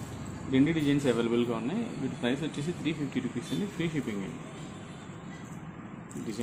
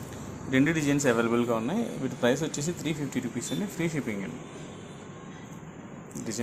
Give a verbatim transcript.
రెండు డిజైన్స్ అవైలబుల్గా ఉన్నాయి. వీటి ప్రైస్ వచ్చేసి త్రీ ఫిఫ్టీ రూపీస్ అండి, ఫ్రీ షిప్పింగ్ అండి. డిజైన్